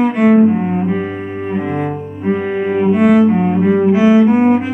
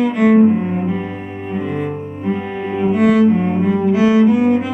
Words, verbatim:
(no speech)